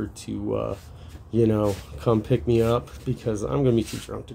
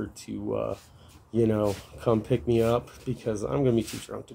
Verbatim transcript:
to, uh, you know, come pick me up because I'm going to be too drunk to